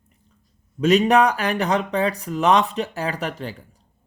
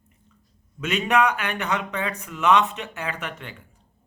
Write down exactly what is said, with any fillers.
Belinda and her pets laughed at the dragon.